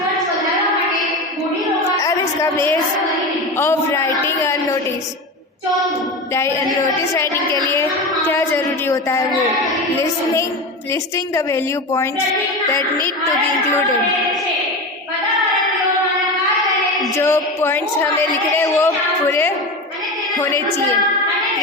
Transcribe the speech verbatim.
Abiska ways of writing a notice. Notice writing के लिए क्या ज़रूरी होता है वो listening listing the value points that need to be included. जो पॉइंट्स हमें लिखने वो पूरे होने चाहिए.